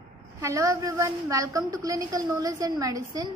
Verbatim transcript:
Hello everyone, welcome to Clinical Knowledge and Medicine.